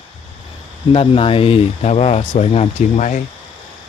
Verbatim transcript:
ด้านในนะว่าสวยงามจริงไหม